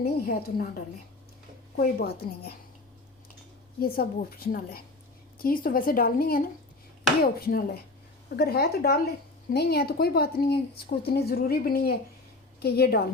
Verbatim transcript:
नहीं है तो ना डालें, कोई बात नहीं है, ये सब ऑप्शनल है। चीज़ तो वैसे डालनी है ना, ये ऑप्शनल है, अगर है तो डाल ले, नहीं है तो कोई बात नहीं है। इसको इतनी ज़रूरी भी नहीं है कि ये डाल